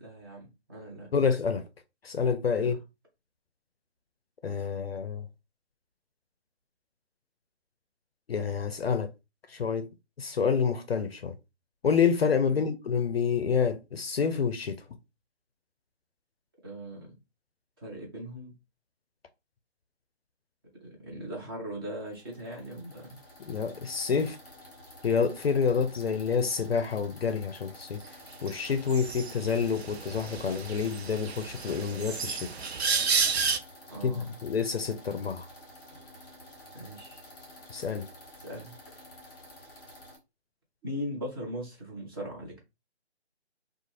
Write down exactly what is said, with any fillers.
لا يا عم أنا اللي دول أسألك أسألك بقى إيه آه يعني هسألك شوية السؤال المختلف شوية قول لي إيه الفرق ما بين الأولمبياد الصيفي والشتوي؟ آه، فرق بينهم آه، إن ده حر وده شتا يعني ولا لا الصيف رياض- في رياضات زي اللي هي السباحة والجري عشان في الصيف والشتوي في التزلج والتزحلق على الجليد ده بيخش في الأولمبياد في الشتاء كده آه لسه ستة أربعة ماشي. اسألني اسألك مين بطل مصر في المصارعة عليك؟